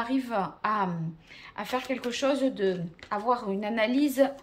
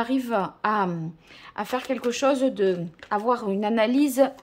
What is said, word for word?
arrive à, à faire quelque chose de, avoir une analyse